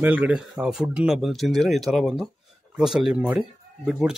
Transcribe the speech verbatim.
ಮೇಲ್ಗಡೆ ಆ ಫುಡ್ನ ಬಂದು ತಿಂದಿರ ಈ ಥರ ಬಂದು ಕ್ಲೋಸಲ್ಲಿ ಮಾಡಿ ಬಿಟ್ಬಿಡ್ತೀವಿ.